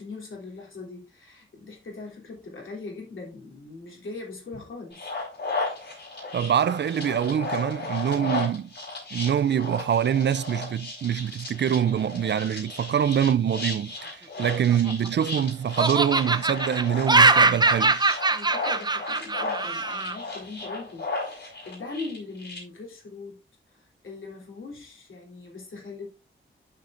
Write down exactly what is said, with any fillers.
عشان يوصل للحظة دي. الضحكة دي على فكرة بتبقى غالية جدًا، مش جاية بسهولة خالص. طب عارفة إيه اللي بيقويهم كمان؟ إنهم إنهم يبقوا حوالين ناس مش بت... مش بتفتكرهم بم... يعني مش بتفكرهم دايما بماضيهم، لكن بتشوفهم في حاضرهم وتصدق إن لهم مستقبل حلو. على فكرة ده حقيقي جدًا، أنا معاك في اللي أنت قُلته. الدعم اللي من غير شروط، اللي ما فيهوش يعني بس خلِّ